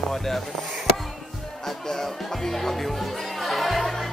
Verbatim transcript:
Mau ada apa? Ada api unggun.